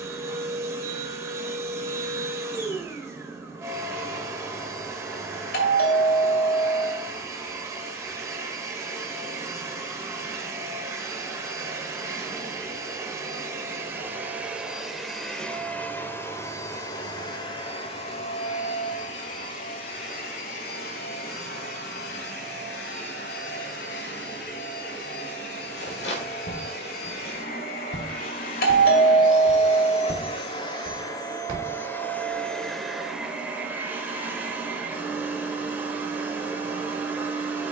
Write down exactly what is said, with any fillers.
(no speech)